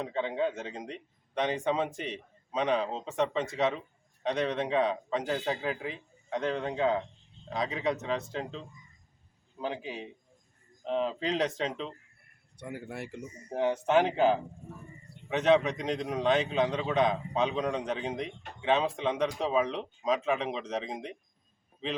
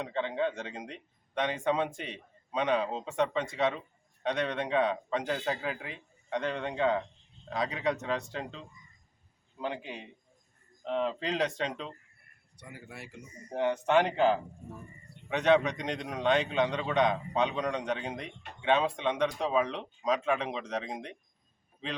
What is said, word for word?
కరంగా జరిగింది. దానికి సంబంధించి మన ఉప సర్పంచ్ గారు, అదేవిధంగా పంచాయతీ సెక్రటరీ, అదేవిధంగా అగ్రికల్చర్ అసిస్టెంటు, మనకి ఫీల్డ్ అసిస్టెంటు, స్థానిక నాయకులు, స్థానిక ప్రజాప్రతినిధులు, నాయకులు అందరూ కూడా పాల్గొనడం జరిగింది. గ్రామస్తులందరితో వాళ్ళు మాట్లాడడం కూడా జరిగింది.